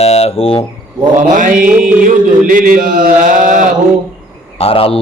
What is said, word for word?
ওয়া মান ইউদলিলিল্লাহু আর